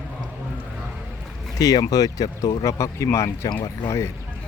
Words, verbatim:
ที่อำเภอจตุรพักษ์พิมานจังหวัดร้อยเอ็ด